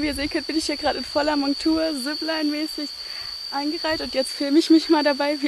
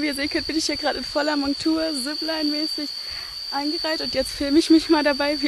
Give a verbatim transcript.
Wie ihr sehen könnt, bin ich hier gerade in voller Montur, Zipline-mäßig eingereiht und jetzt filme ich mich mal dabei, wie